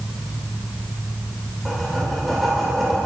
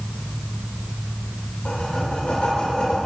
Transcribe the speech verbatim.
(no speech)